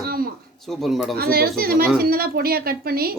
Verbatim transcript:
ஆமா super madam. Super super. இந்த மாதிரி சின்னதா பொடியா கட் பண்ணி